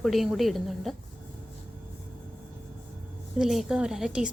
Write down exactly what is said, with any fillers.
പൊടിയും കൂടി ഇടുന്നുണ്ട്. ഇതിലേക്ക് ഒരു അര ടീസ്പൂൺ